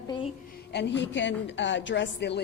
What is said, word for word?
and he can uh, address the